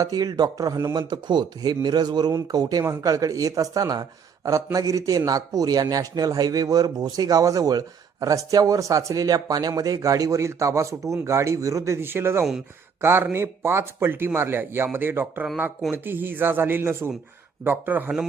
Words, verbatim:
तील डॉक्टर हनुमंत खोत हे मिरजवरून कवठे महांकाळकडे येत असताना रत्नागिरी ते नागपूर या नॅशनल हायवेवर भोसे गावाजवळ रस्त्यावर साचलेल्या पाण्यामध्ये गाडीवरील ताबा सुटून गाडी विरुद्ध दिशेला जाऊन कारने पाच पलटी मारल्या। यामध्ये डॉक्टरांना कोणतीही इजा झालेली नसून डॉक्टर हनुमंत